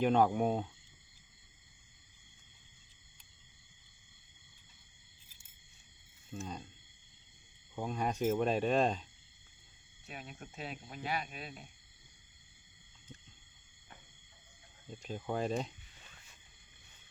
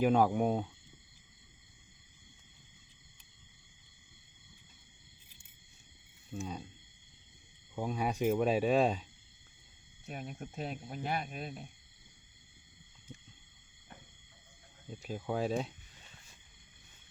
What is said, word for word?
อยู่นอกโมนั่นของหาซื้อบ่ได้เด้อเจ้ายังสุดแท้กับมันยากเลยนี่เฮ็ดค่อยๆเด้